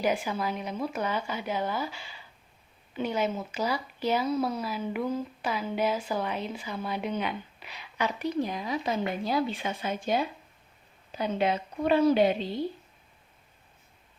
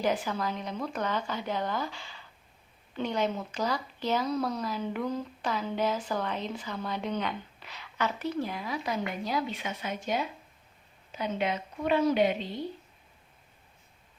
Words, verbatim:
Tidak sama nilai mutlak adalah nilai mutlak yang mengandung tanda selain sama dengan. Artinya tandanya bisa saja tanda kurang dari,